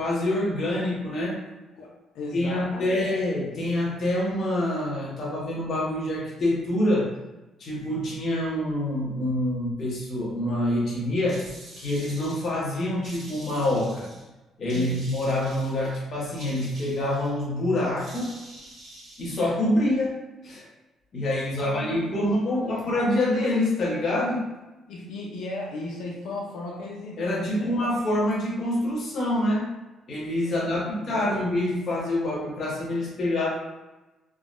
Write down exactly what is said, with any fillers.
quase orgânico, né? Tem Exatamente. até, tem até uma. Eu tava vendo um bagulho de arquitetura, tipo, tinha um, um pessoa, uma etnia que eles não faziam tipo uma oca. Eles moravam num lugar, tipo assim, eles pegavam uns buracos e só cobria. E aí eles usavam ali como a moradia deles, tá ligado? E, e, e é, isso aí foi uma forma que eles Era tipo entenderam. uma forma de construção, né? Eles adaptaram, em vez de fazer o bagulho pra cima, eles pegaram